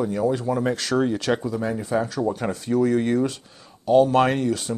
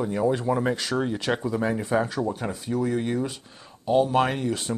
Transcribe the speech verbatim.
And you always want to make sure you check with the manufacturer what kind of fuel you use. All mine use